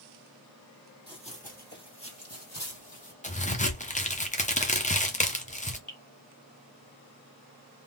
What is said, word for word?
(no speech)